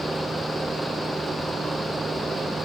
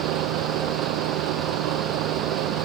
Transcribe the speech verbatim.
(no speech)